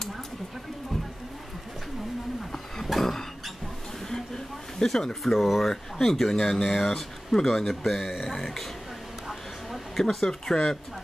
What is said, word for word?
It's on the floor. I ain't doing nothing else. I'm gonna go in the back. Get myself trapped.